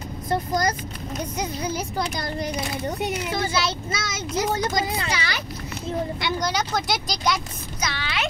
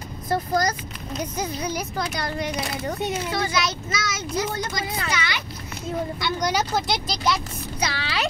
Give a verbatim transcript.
So first, this is the list what all we're gonna do. So right now I'll just put start. I'm gonna put a tick at start.